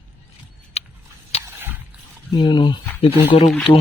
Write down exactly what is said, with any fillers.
Yun o, itong karugtong.